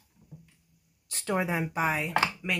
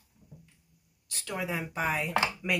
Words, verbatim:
store them by manufacturer.